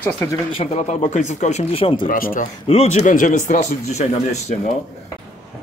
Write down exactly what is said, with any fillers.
Wczesne dziewięćdziesiąte lata albo końcówka osiemdziesiątych. No. Ludzi będziemy straszyć dzisiaj na mieście, no.